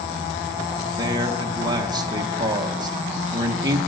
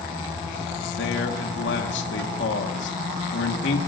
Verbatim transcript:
There at last they paused, where an ink